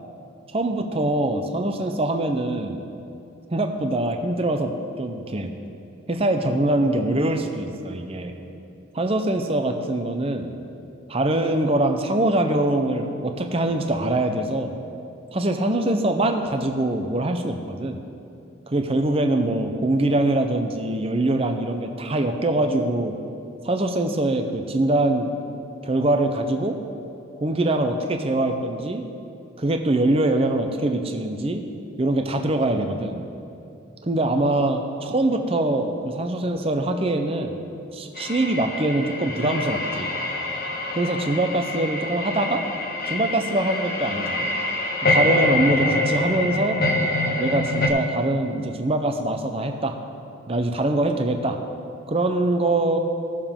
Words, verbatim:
처음부터 산호 센서 하면은 생각보다 힘들어서 좀 이렇게 회사에 적응하는 게 어려울 수도 있어. 이게 산소 센서 같은 거는 다른 거랑 상호작용을 어떻게 하는지도 알아야 돼서 사실 산소 센서만 가지고 뭘 할 수가 없거든. 그게 결국에는 뭐 공기량이라든지 연료량 이런 게 다 엮여가지고 산소 센서의 그 진단 결과를 가지고 공기량을 어떻게 제어할 건지, 그게 또 연료에 영향을 어떻게 미치는지 이런 게 다 들어가야 되거든. 근데 아마 처음부터 그 산소 센서를 하기에는 신입이 맡기에는 조금 부담스럽지. 그래서 증발가스를 조금 하다가 증발가스만 하는 것도 아니잖아. 다른 업무도 같이 하면서 내가 진짜 다른 이제 증발가스 마스터 다 했다, 나 이제 다른 거 해도 되겠다, 그런 거